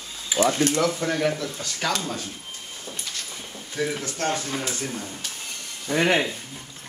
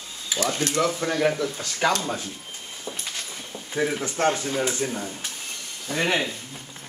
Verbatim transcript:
Og allir lögfræðingar ættu að skamma sig fyrir þetta starf sem þeir eru að sinna þeim. Hei, hei.